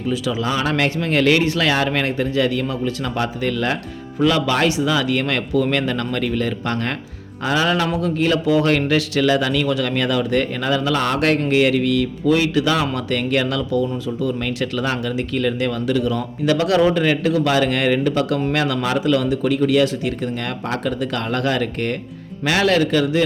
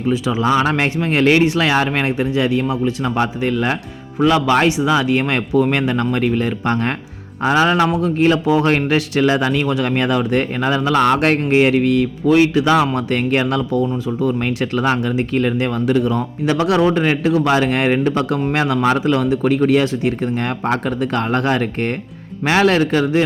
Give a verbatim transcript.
குளிச்சுட்டு வரலாம். ஆனால் மேக்ஸிமம் இங்கே லேடிஸ்லாம் யாருமே எனக்கு தெரிஞ்சு அதிகமாக குளிச்சு நான் பார்த்ததே இல்லை. ஃபுல்லாக பாய்ஸ் தான் அதிகமாக எப்போவுமே இந்த நம்ம அருவியில் இருப்பாங்க. அதனால் நமக்கும் கீழே போக இன்ட்ரெஸ்ட் இல்லை, தண்ணி கொஞ்சம் கம்மியாக தான் வருது. என்னதான் இருந்தாலும் ஆகாய கங்கை அருவி போயிட்டு தான் மற்ற எங்கேயா இருந்தாலும் போகணும்னு சொல்லிட்டு ஒரு மைண்ட் செட்டில் தான் அங்கேருந்து கீழேருந்தே வந்திருக்கிறோம். இந்த பக்கம் ரோட்டு நெட்டுக்கும் பாருங்கள், ரெண்டு பக்கமுமே அந்த மரத்தில் வந்து கொடி கொடியாக சுற்றி இருக்குதுங்க, பார்க்குறதுக்கு அழகாக இருக்குது. மேலே இருக்கிறது